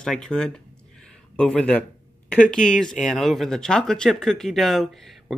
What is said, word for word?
I could over the cookies and over the chocolate chip cookie dough. We're